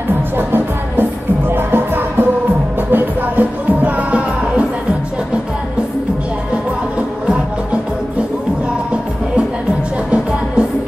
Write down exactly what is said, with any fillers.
(no speech)